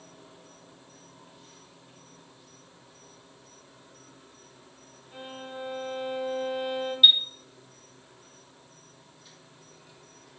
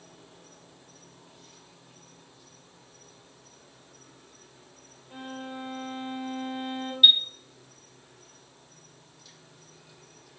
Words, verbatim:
(no speech)